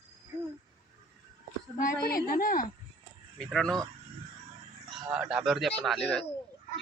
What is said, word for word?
मित्रांनो, हा ढाब्यावरती आपण आलेलो आहे.